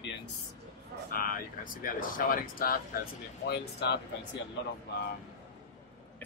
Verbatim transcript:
ingredients. Uh, you can see there the showering stuff, you can see the oil stuff, you can see a lot of um,